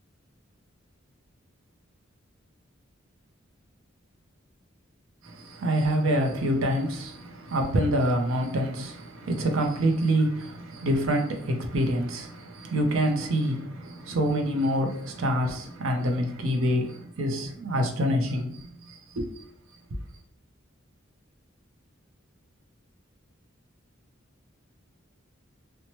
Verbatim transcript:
I have a few times up in the mountains. It's a completely different experience. You can see so many more stars, and the Milky Way is astonishing.